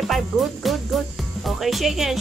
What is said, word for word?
Five. Good, good, good. Okay, shake hands.